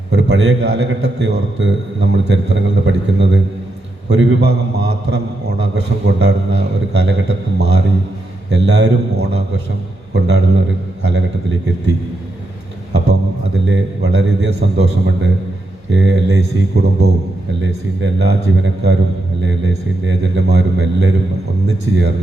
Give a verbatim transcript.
ഒരു പഴയ കാലഘട്ടത്തെ ഓർത്ത് നമ്മൾ ചരിത്രങ്ങളിൽ നിന്ന് പഠിക്കുന്നത് ഒരു വിഭാഗം മാത്രം ഓണാഘോഷം കൊണ്ടാടുന്ന ഒരു കാലഘട്ടത്തിൽ മാറി എല്ലാവരും ഓണാഘോഷം കൊണ്ടാടുന്ന ഒരു കാലഘട്ടത്തിലേക്ക് എത്തി. അപ്പം അതിൽ വളരെയധികം സന്തോഷമുണ്ട്. എൽ ഐ സി കുടുംബവും എൽ ഐ സിൻ്റെ എല്ലാ ജീവനക്കാരും അല്ലെ എൽ ഐ സിൻ്റെ ഏജൻറ്റുമാരും എല്ലാവരും ഒന്നിച്ചു ചേർന്ന്